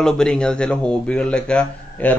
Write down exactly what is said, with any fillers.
ഉപരി ഇങ്ങനത്തെ ചില ഹോബികളിലൊക്കെ